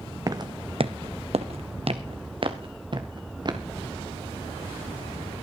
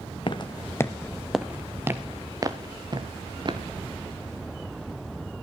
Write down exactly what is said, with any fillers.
(no speech)